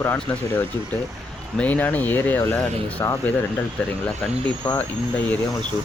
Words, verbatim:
பிரான்ஸ்னஸ் video வச்சுக்கிட்டு மெயினான ஏரியாவில் நீங்கள் ஷாப் ஏதோ ரெண்டல் தரீங்களா, கண்டிப்பாக இந்த ஏரியா உங்களுக்கு